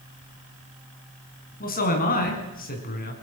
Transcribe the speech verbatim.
Well, so am I, said Bruno.